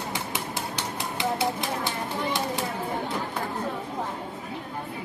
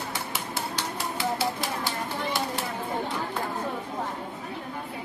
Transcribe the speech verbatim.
我的天哪，这也让人想射出来。